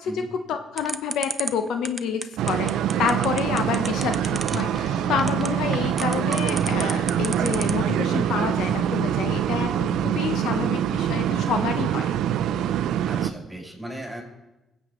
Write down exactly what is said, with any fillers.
হচ্ছে যে খুব তৎক্ষণাৎভাবে একটা ডোপামিন রিলিজ করে। তারপরেই আবার বিষাদ শুরু হয়। তো আমার মনে হয় এই কারণে অ্যা এই যে মোটিভেশন পাওয়া যায় না, কমে যায়। এটা খুবই স্বাভাবিক বিষয়। সবারই হয়। আচ্ছা বেশ। মানে অ্যা